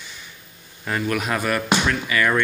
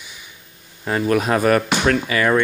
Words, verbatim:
And we'll have a print area